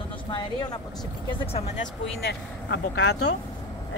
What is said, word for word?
των οσμαερίων από τις επτικές δεξαμενές που είναι από κάτω.